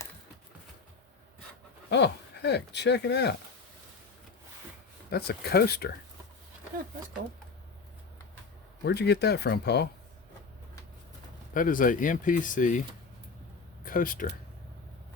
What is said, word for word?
Oh, heck, check it out. That's a coaster. Yeah, that's cool. Where'd you get that from, Paul? That is a M P C coaster.